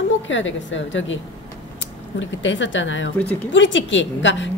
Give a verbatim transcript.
한복해야 되겠어요. 저기 우리 그때 했었잖아요. 뿌리찢기? 뿌리찢기. 음. 그러니까